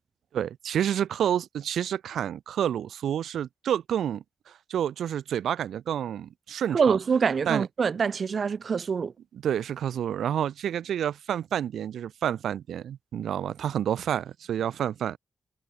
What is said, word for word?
对，其实是克鲁斯其实坎克鲁苏是这更就就是嘴巴感觉更顺克鲁畅，苏感觉更但顺，但其实它是克苏鲁。对，是克苏鲁。然后这个这个饭饭店就是饭饭店，你知道吗？它很多饭，所以叫饭饭。